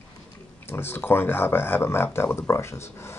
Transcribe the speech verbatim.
It's according to how I have it mapped out with the brushes.